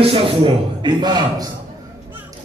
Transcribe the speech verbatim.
Chafou, imams,